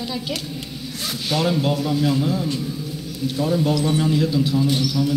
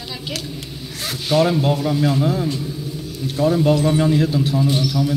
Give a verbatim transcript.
Կարեն Բաղրամյանը, Կարեն Բաղրամյանի հետ ընդհանուր